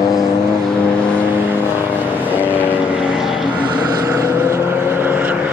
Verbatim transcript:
(no speech)